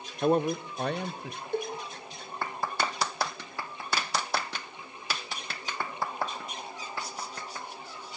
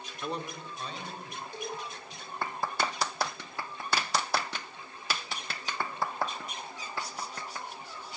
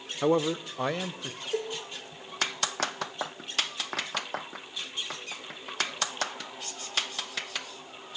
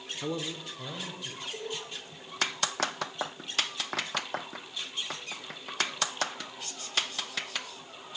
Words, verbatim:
However, I am